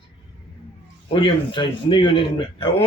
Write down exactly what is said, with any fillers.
Hocam sen ne yönetimde?